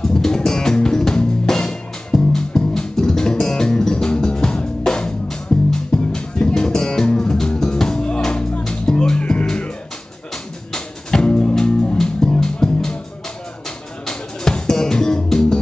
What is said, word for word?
(no speech)